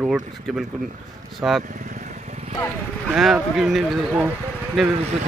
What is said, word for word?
road इसके बिल्कुल साथ मैं आपकी